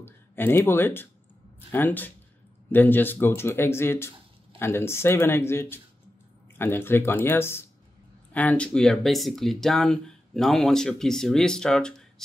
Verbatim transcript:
enable it, and then just go to exit and then save and exit, and then click on yes, and we are basically done. Now once your P C restarts,